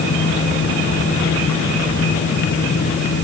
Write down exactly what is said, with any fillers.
(no speech)